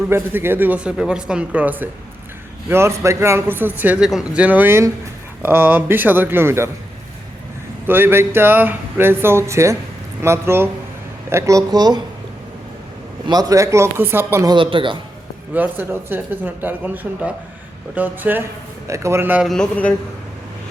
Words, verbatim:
Battery থেকে দুই বছরের পেপারস কমপ্লিট করা আছে। ভিউয়ার্স বাইকটা রান করছে হচ্ছে যে জেনুইন বিশ হাজার কিলোমিটার। তো এই বাইকটা প্রাইস হচ্ছে মাত্র এক লক্ষ মাত্র এক লক্ষ ছাপ্পান্ন হাজার টাকা। ভিউয়ার্স এটা হচ্ছে পেছনের টায়ার কন্ডিশনটা, ওটা হচ্ছে একেবারে না নতুন গাড়ি